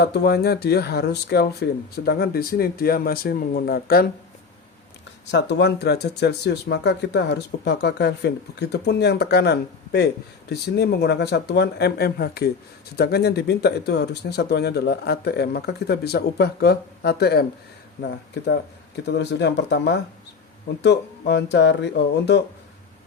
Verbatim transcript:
satuannya dia harus Kelvin, sedangkan di sini dia masih menggunakan satuan derajat Celcius, maka kita harus ubah ke Kelvin. Begitupun yang tekanan P, di sini menggunakan satuan mmHg, sedangkan yang diminta itu harusnya satuannya adalah atm, maka kita bisa ubah ke atm. Nah, kita kita tulis dulu yang pertama untuk mencari oh, untuk